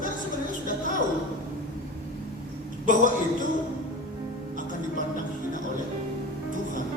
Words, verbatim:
Karena sebenarnya sudah tahu bahwa itu akan dipandang hina oleh Tuhan.